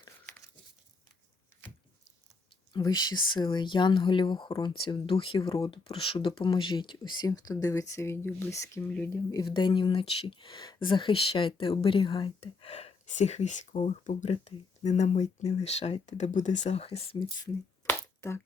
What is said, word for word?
Вищі сили, янголів-охоронців, духів роду, прошу, допоможіть усім, хто дивиться відео, близьким людям, і вдень, і вночі. Захищайте, оберігайте всіх військових побратимів, не на мить не лишайте, де буде захист міцний. Так.